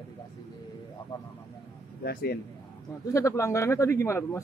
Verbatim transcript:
dikasih apa namanya jelasin. Nah, terus kata pelanggannya tadi gimana tuh Mas?